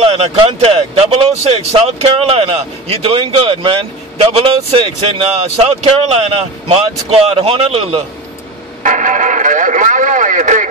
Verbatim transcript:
Contact double oh six, South Carolina. You're doing good, man. double oh six in uh, South Carolina, Mod Squad, Honolulu. That's my lawyer. Take